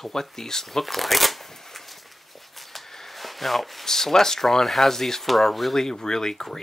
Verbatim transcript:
what these look like. Now, Celestron has these for a really, really great